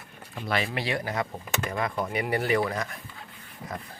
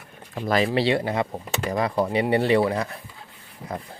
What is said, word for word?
กำไรไม่เยอะนะครับผมแต่ว่าขอเน้นเน้นเร็วนะฮะครับ